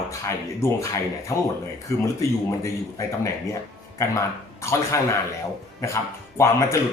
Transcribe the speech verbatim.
ไทยดวงไทยเนี่ยทั้งหมดเลยคือมฤตยูมันจะอยู่ในตำแหน่งเนี้ยกันมาค่อนข้างนานแล้วนะครับกว่ามันจะหลุด